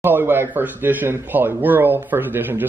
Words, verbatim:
Poliwag first edition, Poliwhirl first edition, just